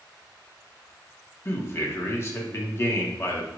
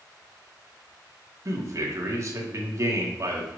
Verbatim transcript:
Two victories had been gained by the